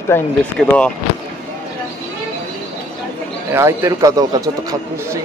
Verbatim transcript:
たいんですけど、空いてるかどうかちょっと確信